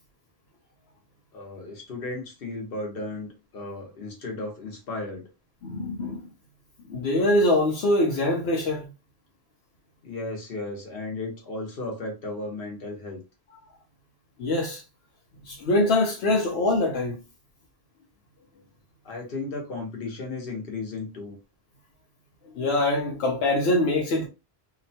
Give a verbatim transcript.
Uh, students feel burdened uh, instead of inspired. There is also exam pressure. Yes, yes, and it also affect our mental health. Yes, students are stressed all the time. I think the competition is increasing too. Yeah, and comparison makes it